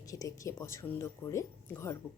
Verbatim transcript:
দেখে দেখে পছন্দ করে ঘর বুক